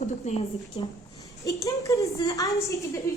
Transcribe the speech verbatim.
okuduk ne yazık ki. İklim krizi aynı şekilde